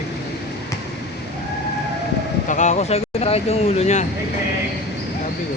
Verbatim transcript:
Kakakosay ko na kahit yung ulo niya. Sabi ko.